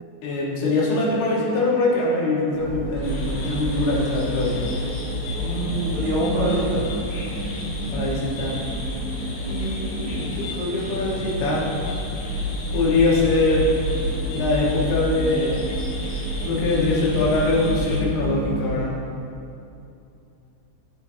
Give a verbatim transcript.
Eh, sería solamente para visitarlo o para quedarme a vivir en, en, durante esa situación. Mm, digamos para visitar. Para visitar. Yo creo que para visitar podría ser la época de lo que vendría a ser toda la revolución tecnológica, ¿verdad?